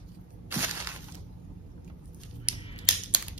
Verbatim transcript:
(no speech)